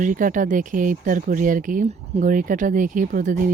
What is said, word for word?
ঘড়ি কাঁটা দেখে ইফতার করি আর কি। ঘড়ি কাঁটা দেখে প্রতিদিন